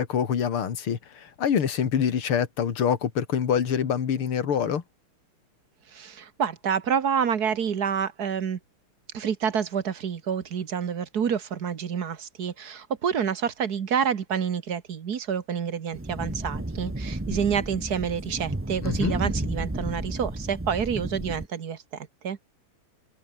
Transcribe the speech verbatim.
Ecco, con gli avanzi. Hai un esempio di ricetta o gioco per coinvolgere i bambini nel ruolo? Guarda, prova magari la, ehm, frittata svuotafrigo utilizzando verdure o formaggi rimasti, oppure una sorta di gara di panini creativi solo con ingredienti avanzati. Disegnate insieme le ricette, così gli Mhm. avanzi diventano una risorsa e poi il riuso diventa divertente.